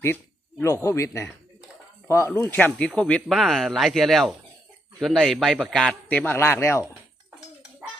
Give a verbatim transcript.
ติดโรคโควิดเนี่ยเพราะลุงแชมป์ติดโควิดมาหลายเที่ยแล้วจนได้ใบประกาศเต็มอักลากแล้ว